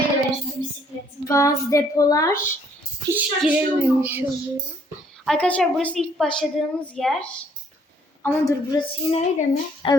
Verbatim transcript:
bazı depolar hiç girememiş oluyor. Arkadaşlar burası ilk başladığımız yer. Ama dur burası yine öyle mi? Evet.